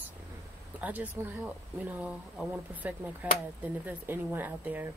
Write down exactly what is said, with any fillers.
I just want to help, you know. I want to perfect my craft. And if there's anyone out there